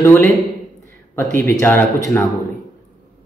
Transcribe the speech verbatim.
डोले, पति बेचारा कुछ ना बोले।